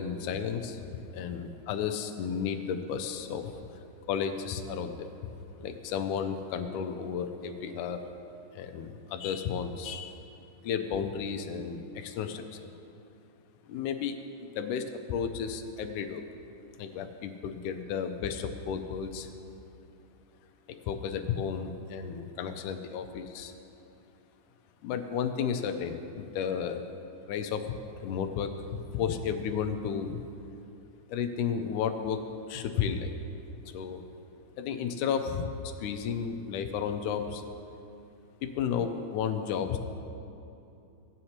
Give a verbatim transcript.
in silence, and others need the buzz of colleges around them. Like someone control over every hour, and others wants clear boundaries and external structure. Maybe the best approach is hybrid work, like where people get the best of both worlds, like focus at home and connection at the office. But one thing is certain: the rise of remote work forced everyone to rethink what work should feel like. So I think instead of squeezing life around jobs, people now want jobs